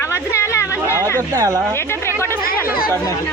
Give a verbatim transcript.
आवाज नाही आला आवाज आवाजच नाही आला याच्यात रेकॉर्डच नाही झालं.